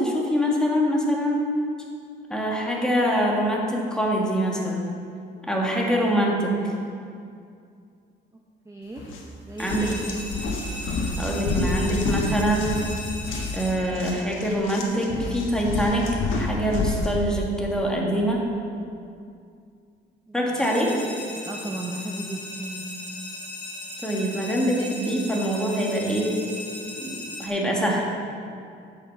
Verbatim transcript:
تشوفي مثلا مثلا آه، حاجة رومانتك كوميدي مثلا، أو حاجة رومانتك. اوكي. زي عندك، ايه؟ أقولك أنا عندك مثلا آه، حاجة رومانتك في تايتانيك، حاجة نوستالجيك كده وقديمة. اتفرجتي عليه؟ اه طبعا بحبه جدا. طيب مادام بتحبيه فالموضوع هيبقى ايه؟ هيبقى سهل.